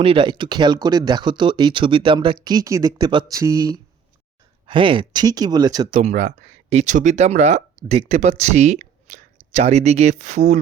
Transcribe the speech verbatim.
মনিরা একটু খেয়াল করে দেখো তো এই ছবিতে আমরা কি কি দেখতে পাচ্ছি। হ্যাঁ, ঠিকই বলেছো তোমরা। এই ছবিতে আমরা দেখতে পাচ্ছি চারিদিকে ফুল